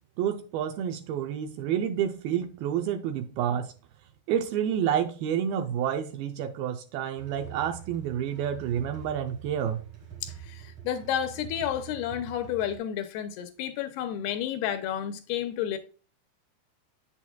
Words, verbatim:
Those personal stories really they feel closer to the past. It's really like hearing a voice reach across time, like asking the reader to remember and care. The, the city also learned how to welcome differences. People from many backgrounds came to live